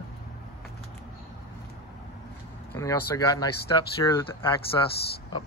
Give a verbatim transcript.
And they also got nice steps here to access up